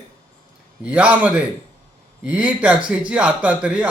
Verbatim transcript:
यामध्ये ई टॅक्सीची आता तरी